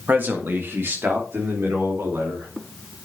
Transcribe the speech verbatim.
Presently he stopped in the middle of a letter,